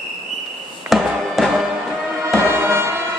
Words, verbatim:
(no speech)